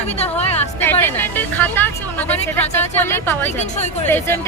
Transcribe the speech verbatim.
সুবিধা হয় আসতে পারে না। খাতা আছে ওনাদের, সেটা চেক করলেই পাওয়া যায়।